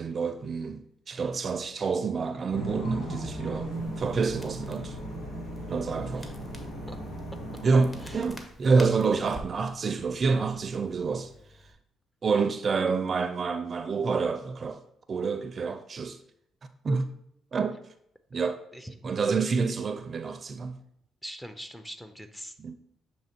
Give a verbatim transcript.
den Leuten, ich glaube, zwanzigtausend Mark angeboten, damit die sich wieder verpissen aus dem Land. Ganz einfach. Ja, ja, ja, das war, glaube ich, achtundachtzig oder vierundachtzig, irgendwie sowas. Und äh, mein, mein, mein Opa, der, na klar, Kohle, gib her, tschüss. Ja, Ich, und da sind viele zurück in den achtzigern. stimmt, stimmt, stimmt. Jetzt